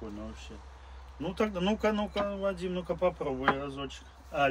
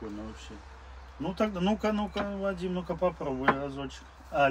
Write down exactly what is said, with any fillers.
Ну вообще. Ну тогда, ну-ка, ну-ка, Вадим, ну-ка попробуй разочек. А,